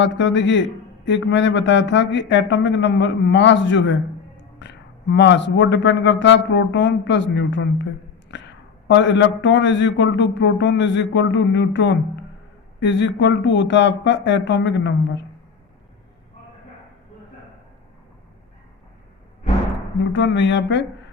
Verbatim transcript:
बात करें, देखिए एक मैंने बताया था कि एटॉमिक नंबर मास जो है, मास वो डिपेंड करता है प्रोटॉन प्लस न्यूट्रॉन पे, और electron is equal to proton is equal to neutron is equal to होता है आपका एटॉमिक नंबर। न्यूट्रॉन नहीं यहाँ पे